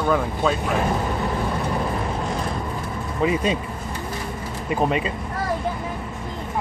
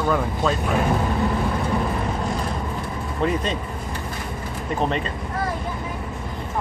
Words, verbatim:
running quite right. What do you think? Think we'll make it?